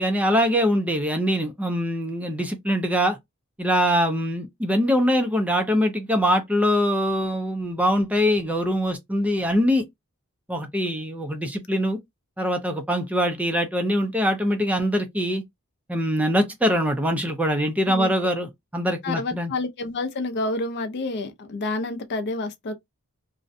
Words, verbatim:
కానీ అలాగే ఉండేవి అన్నీను. హ్మ్. డిసిప్లిన్డ్‌గా ఇలా హ్మ్. ఇవన్నీ ఉన్నాయనుకోండి ఆటోమేటిక్‌గా మాటల్లో బావుంటాయి. గౌరవం వస్తుంది. అన్నీ ఒకటి ఒక డిసిప్లిను, తర్వాత ఒక పంక్చువాలిటీ ఇలాంటివన్నీ ఉంటే ఆటోమేటిక్‌గా అందరికీ హ్మ్. నచ్చుతారనమాట మనుషులు కూడా. 'ఎన్టీ హ్మ్. రామారావు' గారు అందరికి తర్వాత నచ్చడానికి వాళ్ళకివ్వాల్సిన గౌరవం అది దానంతట అదే వస్తది.